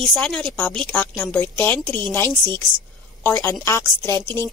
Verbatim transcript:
isa ng Republic Act number ten three ninety-six or an act strengthening